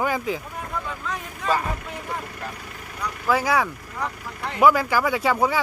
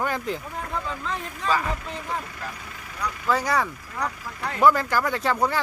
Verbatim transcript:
บ่แม่นติบ่แม่นครับมาเฮ็ดงานครับไปงานครับไปงานครับบ่แม่นกลับมาจากแคมป์คนงาน